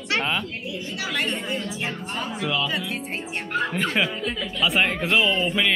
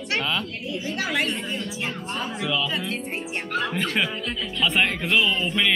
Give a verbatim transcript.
啊？你到来也可以讲啊，是啊，这天才讲啊。阿塞，可是我我陪你。